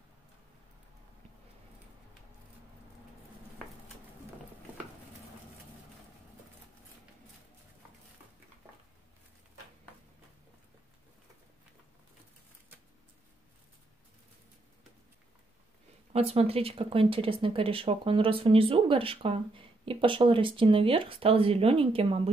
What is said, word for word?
Вот смотрите, какой интересный корешок. Он рос внизу горшка и пошел расти наверх, стал зелененьким, обычным.